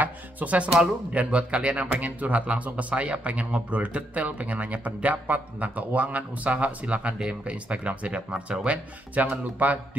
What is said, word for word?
Sukses selalu. Dan buat kalian yang pengen curhat langsung ke saya, pengen ngobrol detail, pengen nanya pendapat tentang keuangan, usaha, silahkan D M ke Instagram saya Marcel Wen. Jangan lupa